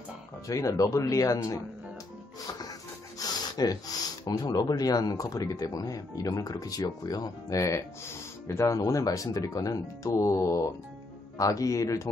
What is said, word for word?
저희는 러블리한 네, 엄청 러블리한 커플이기 때문에 이름을 그렇게 지었고요. 네, 일단 오늘 말씀드릴 거는 또 아기를 통해